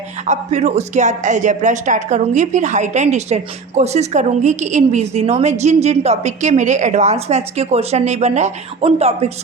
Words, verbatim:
अब फिर उसके बाद अलजेब्रा स्टार्ट करूँगी, फिर हाइट एंड डिस्टेंस। कोशिश करूँगी कि इन बीस दिनों में जिन जिन टॉपिक के मेरे एडवांस मैथ्स के क्वेश्चन नहीं बन रहे उन टॉपिक्स